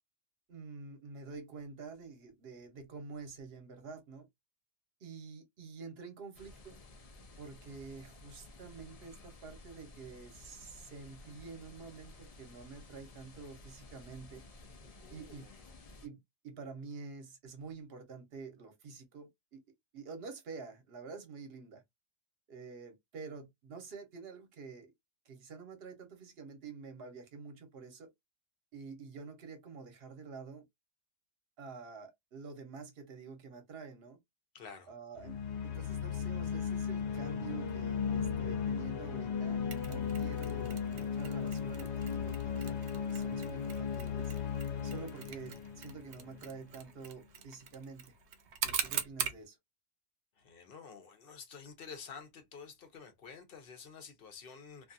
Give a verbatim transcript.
mm, me doy cuenta de de de cómo es ella en verdad, ¿no? Y y entré en conflicto, porque justamente esta parte de que sentí en un momento que no me atrae tanto físicamente, y y y y para mí es es muy importante lo físico, y y y no es fea, la verdad es muy linda, eh, pero no sé, tiene algo que que quizá no me atrae tanto físicamente y me malviajé mucho por eso, y y yo no quería como dejar de lado, ah, lo demás que te digo que me atrae, ¿no? Claro. Ah, en entonces, no sé, o sea, ese es el cambio que estoy teniendo ahorita. No quiero echar a la basura lo que tengo, no quiero que estamos uniendo familias, solo porque siento que no me atrae tanto físicamente. ¿Tú qué opinas de eso? Eh, no, bueno, está interesante todo esto que me cuentas. Es una situación